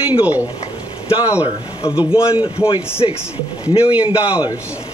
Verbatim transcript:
single dollar of the one point six million dollars